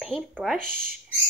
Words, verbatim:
paintbrush.